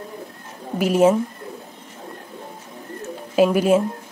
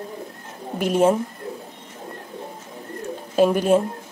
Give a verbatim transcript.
billion, ten billion,